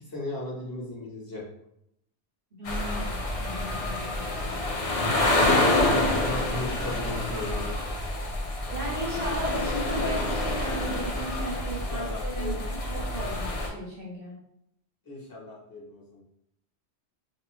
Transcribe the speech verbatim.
İki seneye ana dilimiz İngilizce. Yani Sonra konuşma dilimizi öğrendik. yani inşallah başımıza böyle bir şey gelmez. Hani artık çok zor bizim için çünkü. İnşallah diyelim o zaman.